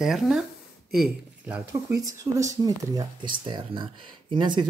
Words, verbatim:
interna e l'altro quiz sulla simmetria esterna. Innanzitutto